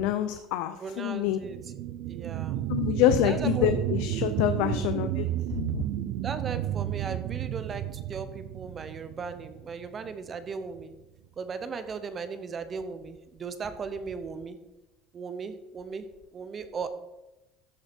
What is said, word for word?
Nouns are full pronounce name. it. Yeah. So we just like That's give them a why shorter version of it. that's why for me, I really don't like to tell people my Yoruba name. My Yoruba name is Adewumi. Because by the time I tell them my name is Adewumi, they'll start calling me Wumi, Wumi, Wumi, Wumi, or